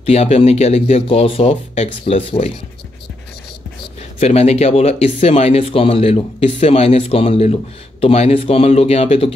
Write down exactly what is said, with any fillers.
तो यहाँ पे हमने क्या लिख दिया, cos of x plus Y. फिर मैंने क्या बोला, इससे माइनस कॉमन ले लो, इससे माइनस कॉमन ले लो, तो माइनस कॉमन लोग यहाँ पे तो